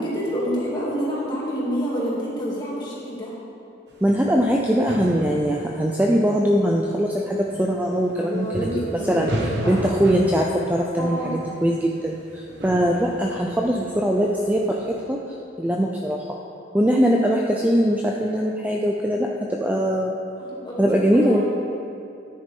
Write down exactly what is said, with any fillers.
تفتكروا ممكن وقت إن أنا أقعد أعمل المِيّة والّا ميتين توزيعة بالشكل ده؟ ما أنا هابقى معاكِ بقى هن يعني ه هنسلي بعض وهنخلّص الحاجة بسرعة، وكمان ممكن أجيب مثلًا بنت أخويا أنتِ عارفة بتعرف تعمل الحاجات دي كويس جدًا، فلأ هنخلّص بسرعة والله بس هي فرحتها اللمة بصراحة، وإن إحنا نبقى محتاسين ومش عارفين نعمل حاجة وكده لأ هتبقى هتبقى هتبقى جميلة جميلة. برضه.